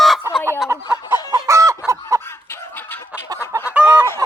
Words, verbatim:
swoją.